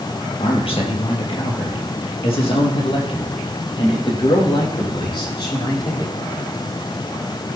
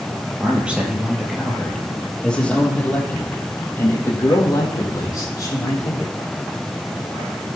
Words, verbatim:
Farmer said he wanted a cowherd, as his own had left him, and if the girl liked the place, she might take it.